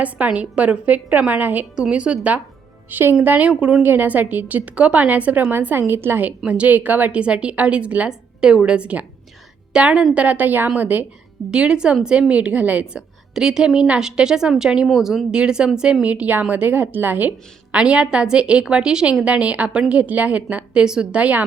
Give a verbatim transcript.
Glass पाणी perfect प्रमाण आहे। तुम्ही सुद्धा शेंगदाणे उकडून घेण्यासाठी जितकं पाण्याचं प्रमाण सांगितलं आहे म्हणजे एका वाटीसाठी अडीच ग्लास तेवढंच घ्या। त्यानंतर आता यामध्ये दीड चमचे मीठ घालायचं। तर इथे मी नाश्त्याच्या चमच्याने मोजून दीड चमचे मीठ यामध्ये घातलं आहे। आणि आता जे एक वाटी शेंगदाणे आपण घेतले आहेत ना ते सुद्धा या